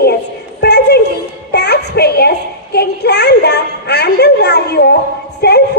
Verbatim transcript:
Presently, taxpayers can claim the annual value of cell phone